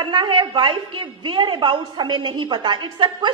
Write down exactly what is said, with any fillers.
करना है, वाइफ के वेयर अबाउट्स हमें नहीं पता। It's a